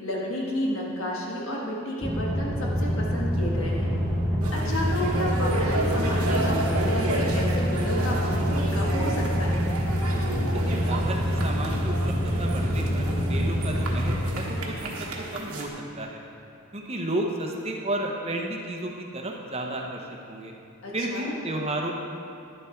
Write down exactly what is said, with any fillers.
लकड़ी की नक्काशी और मिट्टी के बर्तन सबसे पसंद किए गए हैं। अच्छा, तो क्या वाकई इसमें ये सोचते हैं कि ऐसे बर्तन का महत्व कम हो सकता है? देखिए, वाहन सामान की उपलब्धता बढ़ने पर तेलों का जो महत्व है वो कुछ हद तक तो कम हो सकता है, क्योंकि लोग सस्ते और ट्रेंडी चीज़ों की तरफ ज़्यादा आकर्षित होंगे। फिर अच्छा। भी त्योहारों